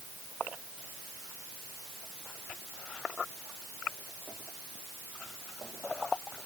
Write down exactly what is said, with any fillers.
(no speech)